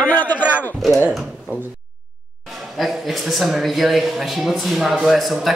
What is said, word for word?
Máme na to právo. Je. Jak, jak jste sami viděli, naši mocní mágové jsou tak